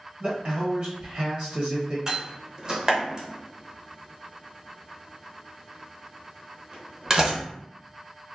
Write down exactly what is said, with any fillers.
The hours passed as if they